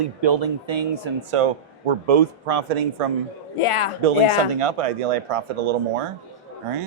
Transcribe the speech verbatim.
building things, and so we're both profiting from yeah, building yeah. something up. Ideally, I profit a little more, right?